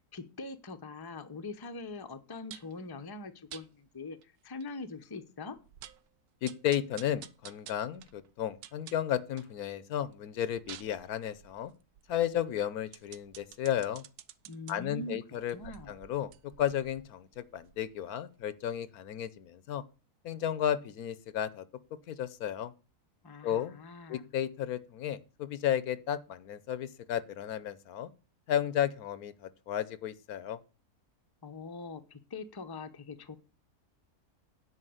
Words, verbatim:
빅데이터가 우리 사회에 어떤 좋은 영향을 주고 있는지 설명해 줄 수 있어? 빅데이터는 건강, 교통, 환경 같은 분야에서 문제를 미리 알아내서 사회적 위험을 줄이는 데 쓰여요. 많은 음, 데이터를 그렇구나. 바탕으로 효과적인 정책 만들기와 결정이 가능해지면서 행정과 비즈니스가 더 똑똑해졌어요. 또 아하. 빅데이터를 통해 소비자에게 딱 맞는 서비스가 늘어나면서 사용자 경험이 더 좋아지고 있어요. 어, 빅데이터가 되게 좋